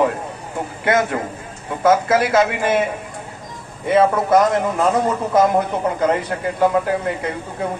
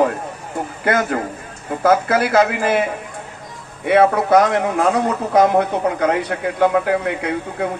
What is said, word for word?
તો ક્યાં જવું? તો તાત્કાલિક આવીને એ આપણું કામ એનું નાનું મોટું કામ હોય તો પણ કરાવી શકે. એટલા માટે મેં કહ્યું હતું કે હું